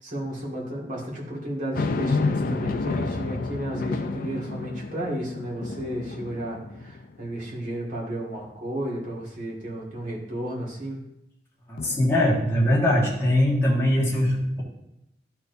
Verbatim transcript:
são, são bastante oportunidades de investimentos também que a gente tem aqui, né? Às vezes não tem dinheiro somente para isso, né? Você chegou já a investir um dinheiro para abrir alguma coisa, para você ter, ter um retorno, assim? Sim, é, é verdade. Tem também esse